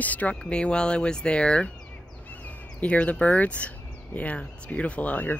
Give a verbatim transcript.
Struck me while I was there. You hear the birds? Yeah, it's beautiful out here.